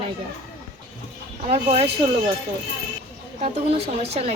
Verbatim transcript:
আমার বয়স ষোলো বছর, তা তো কোনো সমস্যা নাই।